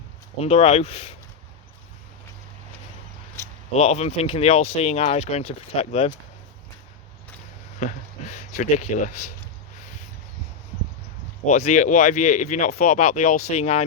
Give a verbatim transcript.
under oath. A lot of them thinking the all-seeing eye is going to protect them. It's ridiculous. What is the? What have you? Have you not thought about the all-seeing eye